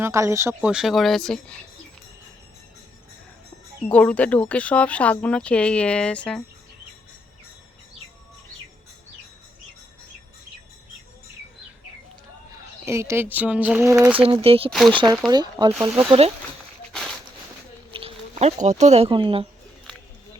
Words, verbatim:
কালকে সব পরিষ্কার করেছি। গরুতে ঢোকে সব শাকগুলো খেয়ে গিয়েছে। এইটাই জঞ্জাল হয়ে রয়েছে, আমি দেখি পরিষ্কার করে অল্প অল্প করে। আর কত দেখুন না,